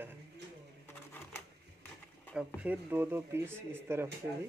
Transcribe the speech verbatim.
अब फिर दो दो पीस इस तरफ से भी